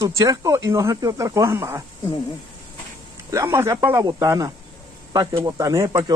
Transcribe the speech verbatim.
su chesco y no sé qué otra cosa más. Uh-huh. Le vamos a hacer para la botana, para que botanee, para que